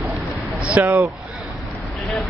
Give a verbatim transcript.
So